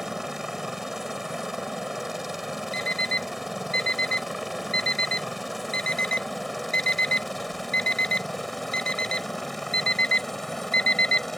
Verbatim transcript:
(no speech)